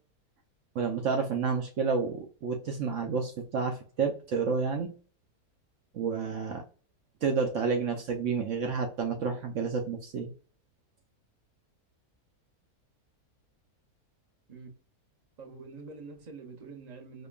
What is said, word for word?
ولما تعرف إنها مشكلة و... وتسمع الوصف بتاعها في كتاب تقراه يعني، وتقدر تعالج نفسك بيه من غير حتى ما تروح جلسات نفسية. مم. طب وبالنسبة للناس اللي بتقول إن علم النفس